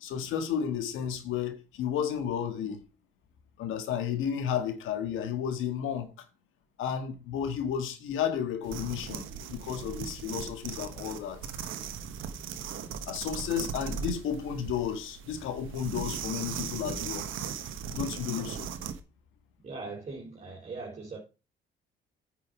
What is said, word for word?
successful in the sense where he wasn't wealthy, understand, he didn't have a career, he was a monk, and but he was he had a recognition because of his philosophies and all that. A success, and this opened doors, this can open doors for many people as well. Don't you believe so? Yeah, I think I yeah to some